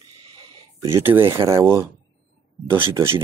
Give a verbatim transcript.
Pero yo te voy a dejar a vos dos situaciones